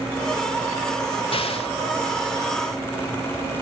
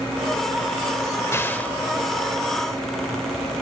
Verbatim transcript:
(no speech)